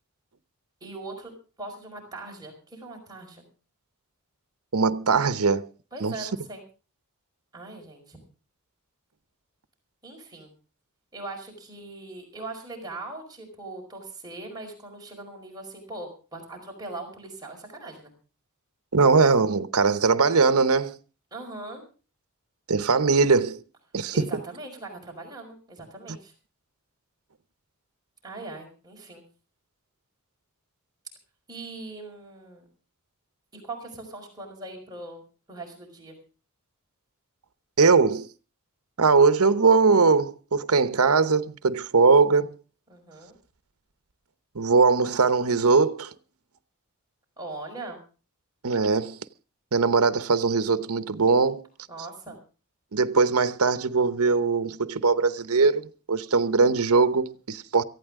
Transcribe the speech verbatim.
E o outro posse de uma tarja. O que que é uma tarja? Uma tarja? Pois Não é, não sei. sei. Ai, gente. Enfim. Eu acho que. Eu acho legal, tipo, torcer, mas quando chega num nível assim, pô, atropelar um policial é sacanagem, né? Não, é, o cara tá trabalhando, né? Aham. Tem família. Exatamente, o cara tá trabalhando. Exatamente. Ai, ai, enfim. E, hum, e qual que são os planos aí pro, pro resto do dia? Eu? Ah, hoje eu vou, vou ficar em casa, tô de folga. Uhum. Vou almoçar um risoto. Olha, É, minha namorada faz um risoto muito bom. nossa. Depois, mais tarde, vou ver o futebol brasileiro. Hoje tem um grande jogo, Sport